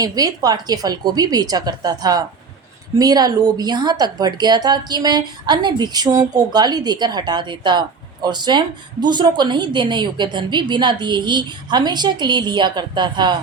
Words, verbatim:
वेद पाठ के फल को भी बेचा करता था। मेरा लोभ यहाँ तक बढ़ गया था कि मैं अन्य भिक्षुओं को गाली देकर हटा देता और स्वयं दूसरों को नहीं देने योग्य धन भी बिना दिए ही हमेशा के लिए लिया करता था।